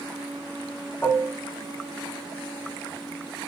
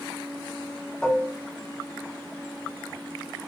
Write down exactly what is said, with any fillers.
(no speech)